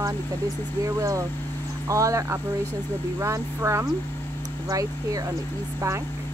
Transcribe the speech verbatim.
Because this is where we'll, all our operations will be run from, right here on the East Bank.